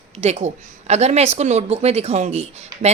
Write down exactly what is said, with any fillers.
देखो, अगर मैं इसको नोटबुक में दिखाऊंगी, मैं